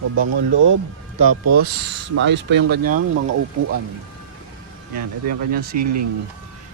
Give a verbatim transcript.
Mabangong loob. Tapos maayos pa yung kanyang mga upuan. Yan, ito yung kanyang ceiling.